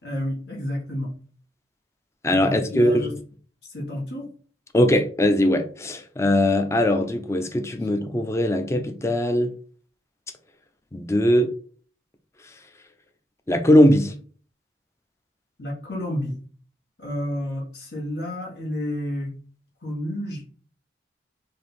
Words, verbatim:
Euh, oui, exactement. Alors, est-ce que... C'est ton tour? Ok, vas-y, ouais. Euh, alors, du coup, est-ce que tu me trouverais la capitale de la Colombie? La Colombie. Euh, celle-là, elle est connue.